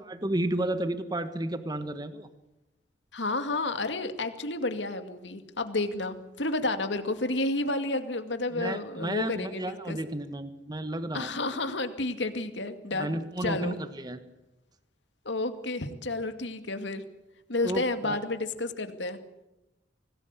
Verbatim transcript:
Tomato भी hit हुआ था, तभी तो पार्ट थ्री का प्लान कर रहे हैं वो। हाँ हाँ, अरे एक्चुअली बढ़िया है मूवी। अब देखना फिर बताना मेरे को, फिर यही वाली अग- मतलब मैं अ, मैं वो मैं करेंगे जा रहा हूँ डिस्कस। देखने में, मैं लग रहा हूँ। हाँ ठीक है ठीक है, मैंने डन फोन चलो। ओपन कर लिया है। ओके चलो ठीक है फिर, मिलते हैं ओके बाद बाय। में डिस्कस करते हैं।